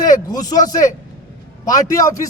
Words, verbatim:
घूसों से party office